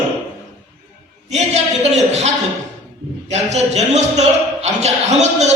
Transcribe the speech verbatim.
ते ज्या ठिकाणी राहत होते त्यांचं जन्मस्थळ आमच्या अहमदनगर